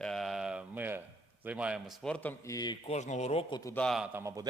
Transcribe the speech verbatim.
Ми займаємося спортом і кожного року туди там або